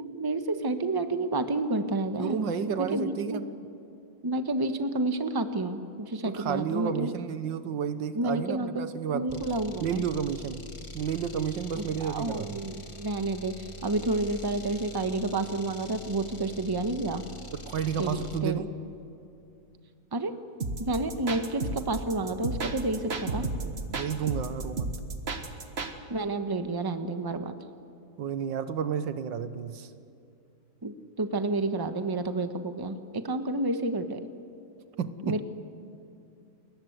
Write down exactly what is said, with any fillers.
मेरे से setting waiting की बातें भी करता रहता है। क्यों भाई, करवा मैं नहीं क्या सकती क्या? मैं क्या बीच में कमीशन खाती हूँ जो तो सेटिंग खा कराती लियो, हूँ? मैं क्या कमीशन ले लियो, तू वही देख, आ मैंने गई ना क्या अपने पैसों की बात मुंह तो। खुला हुआ ले है? लियो कमीशन, ले लियो कमीशन, बस मेरी सेटिंग आओ, करा दे। रहने दे। अभी थोड़ी देर पहले तेरे से एक आईडी का पासवर्ड मांगा था, तो वो तो तेरे से दिया नहीं गया। तो आईडी का पासवर्ड तो दे दूँ? अरे मैंने नेटफ्लिक्स का पासवर्ड मांगा था, उसको तो दे ही सकता था। दे दूंगा, रो मत। मैंने अब ले लिया, रहने दे, मर मत। कोई नहीं यार, तो पर मेरी सेटिंग करा दे प्लीज। तू पहले मेरी करा दे, मेरा तो ब्रेकअप हो गया। एक काम करना, मेरे से ही कर ले। मेरे